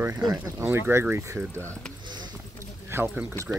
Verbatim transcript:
All right. Only Gregory could uh, help him because Greg